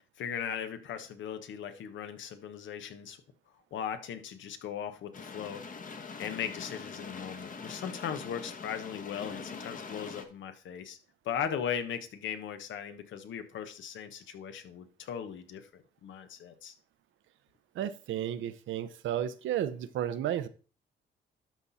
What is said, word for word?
figuring out every possibility like you're running civilizations, while I tend to just go off with the flow and make decisions in the moment, which sometimes works surprisingly well and sometimes blows up in my face. But either way, it makes the game more exciting because we approach the same situation with totally different mindsets. I think I think so. It's just different minds.